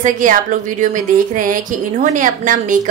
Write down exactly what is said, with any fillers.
जैसा कि आप लोग वीडियो में देख रहे हैं कि इन्होंने अपना मेकअप